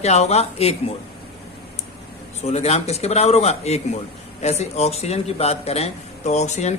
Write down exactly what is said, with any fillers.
क्या होगा, एक मोल। सोलह ग्राम किसके बराबर होगा, एक मोल। ऐसे ऑक्सीजन की बात करें तो ऑक्सीजन